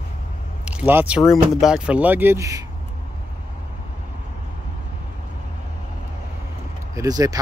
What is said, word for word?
Lots of room in the back for luggage. It is a